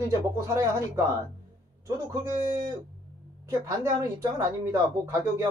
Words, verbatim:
이제 먹고 살아야 하니까 저도 그게 반대하는 입장은 아닙니다. 뭐 가격이